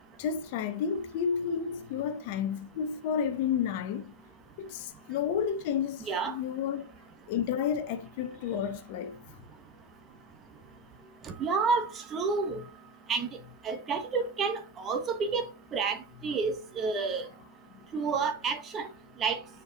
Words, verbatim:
Just writing three things you are thankful for every night, it slowly changes Yeah, your entire attitude towards life. yeah, true. And uh, gratitude can also be a practice uh, through a action, like